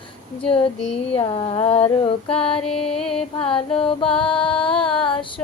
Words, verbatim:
যদি আরো কারে ভালোবাসো।